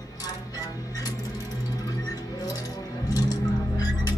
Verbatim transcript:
(no speech)